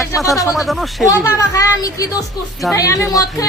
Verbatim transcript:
মাথার সমাধানও সে দিবে। ও বাবা খায় আমি কি দোষ করছি ভাই? আমি মদ